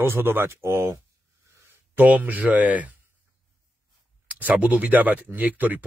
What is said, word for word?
rozhodovať o tom, že sa budú vydávať niektorí